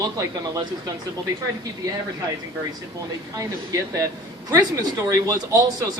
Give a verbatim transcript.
look like them unless it's done simple. They tried to keep the advertising very simple, and they kind of get that. Christmas Story was also